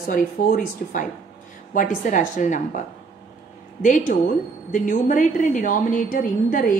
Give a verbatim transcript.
sorry, four is to five. What is the rational number? They told the numerator and denominator in the